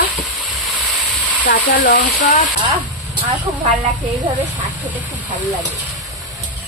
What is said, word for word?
কাঁচা লঙ্কা। আর খুব ভালো লাগছে এইভাবে শাক খেতে, খুব ভালো লাগে।